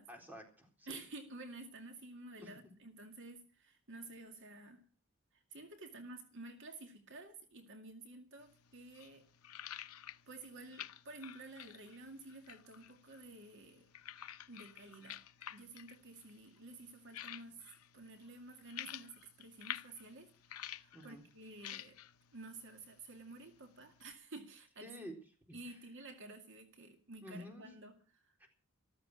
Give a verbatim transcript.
Exacto. Sí. Bueno, están así modeladas, entonces, no sé, o sea, siento que están más mal clasificadas y también siento que, pues igual, por ejemplo, la del Rey León sí le faltó un poco de, de calidad. Yo siento que sí les hizo falta más, ponerle más ganas en las expresiones faciales, porque, uh-huh. no sé, o sea, se le muere el papá así, y tiene la cara así de que mi cara uh-huh. cuando...